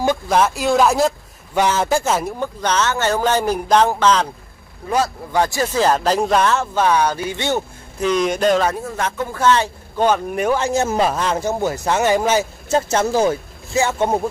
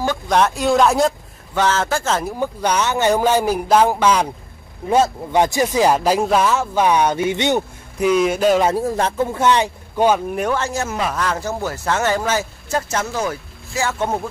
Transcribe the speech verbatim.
mức giá ưu đãi nhất. Và tất cả những mức giá ngày hôm nay mình đang bàn luận và chia sẻ, đánh giá và review thì đều là những giá công khai. Còn nếu anh em mở hàng trong buổi sáng ngày hôm nay, chắc chắn rồi sẽ có một mức